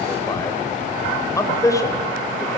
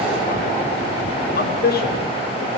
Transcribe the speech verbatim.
I'm official.